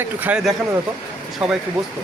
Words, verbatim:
একটু খাইয়ে দেখানো যেত, সবাই একটু বসতো।